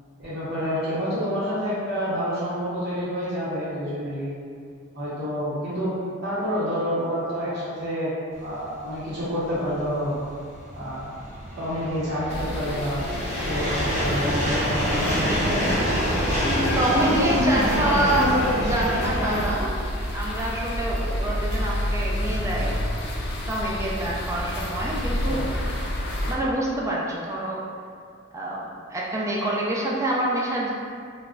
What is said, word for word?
এ ব্যাপারে আরকি হয়তো তোমার সাথে একটা ভালো সম্পর্ক তৈরি হয়ে যাবে দুই জনেরই। হয়তো কিন্তু তারপরেও ধরো ওরা তো একসাথে আ অনেক কিছু করতে পারে। ধরো আ টম এন্ড জেরি গান খেলতে পারে বা কেউ একসাথে বসে গান শুনতে পারে। টম এন্ড জেরি গান খাওয়া গান শোনা হয় না। আমরা আসলে ওরা দুজন আমাকে নিয়ে যায় টম এন্ড জেরি গান খাওয়ার সময়। কিন্তু মানে বুঝতে পারছো ধরো আ একটা মেয়ে কলিগের সাথে আমার মেশার